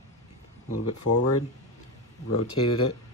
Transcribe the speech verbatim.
a little bit forward, rotated it